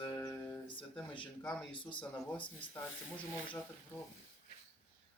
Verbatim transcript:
святими жінками Ісуса на восьмій стаці можемо вважати в гробі.